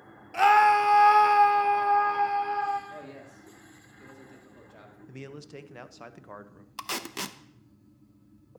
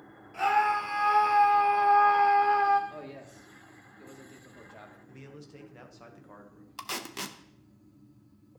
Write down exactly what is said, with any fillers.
Ah! Oh yes, it was a difficult job. The meal is taken outside the guard room.